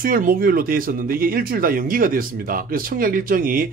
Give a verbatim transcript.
수요일 목요일로 돼 있었는데 이게 일주일 다 연기가 됐습니다. 그래서 청약 일정이